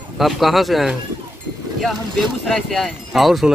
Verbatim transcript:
आप कहाँ से आए हैं? या हम बेगूसराय से आए हैं। और सुना